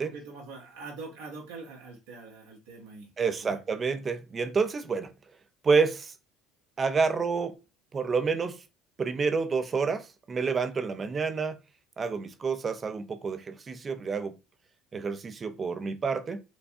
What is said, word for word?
Un poquito más a ad hoc ad hoc al al te al tema ahí. Okey. Exactamente. Y entonces, bueno, pues, agarro por lo menos primero dos horas, me levanto en la mañana, hago mis cosas, hago un poco de ejercicio, le hago ejercicio por mi parte.